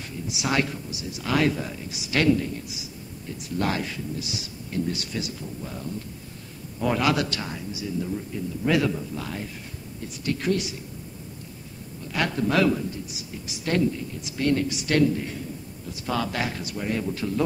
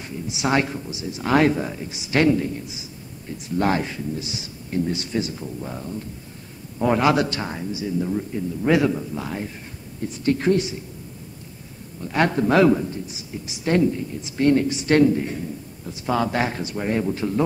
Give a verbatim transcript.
in cycles. It's either extending its, its life in this, in this physical world, or at other times in the, in the rhythm of life, it's decreasing. Well, at the moment, it's extending. It's been extending as far back as we're able to look.